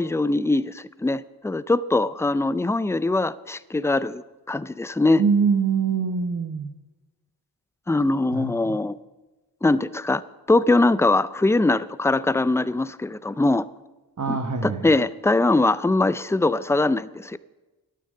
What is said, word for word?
非常にいいですよね。ただちょっとあの日本よりは湿気がある感じですね。あのなんていうんですか、東京なんかは冬になるとカラカラになりますけれども、あ、はいはい、台湾はあんまり湿度が下がらないんですよ。